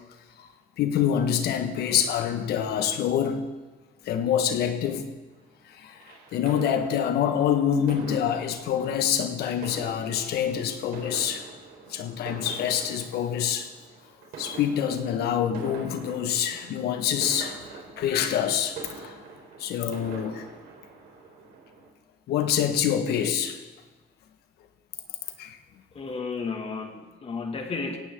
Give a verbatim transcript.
People who understand pace aren't uh, slower, they're more selective. They know that uh, not all movement uh, is progress. Sometimes uh, restraint is progress. Sometimes rest is progress. Speed doesn't allow room for those nuances. Pace does. So, what sets your pace? Mm, no, no, definitely.